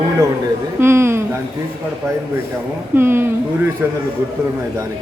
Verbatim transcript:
భూమిలో ఉండేది దాన్ని తీసి కూడా పైన పెట్టాము. సూర్యచంద్రులు గుర్తులు ఉన్నాయి దానికి.